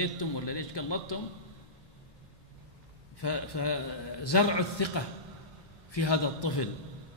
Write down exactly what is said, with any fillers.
قلدتم ولا ليش قلدتم؟ فزرع الثقة في هذا الطفل